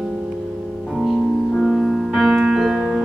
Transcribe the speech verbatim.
(no speech)